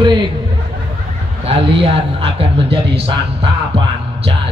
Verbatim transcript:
kalian akan menjadi santapan